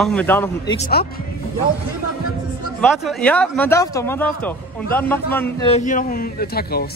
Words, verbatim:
Machen wir da noch ein X ab? Ja, okay, man Platz ist das. Warte, ja, man darf doch, man darf doch. Und dann macht man äh, hier noch einen äh, Tag raus.